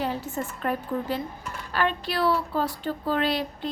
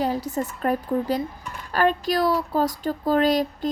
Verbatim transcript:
চ্যানেলটি সাবস্ক্রাইব করবেন আর কেউ কষ্ট করে একটি